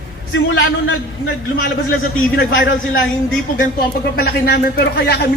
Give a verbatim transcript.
Simula nung nag, nag lumalabas sila sa T V, nag-viral sila, hindi po ganito ang pagpapalaki namin, pero kaya kami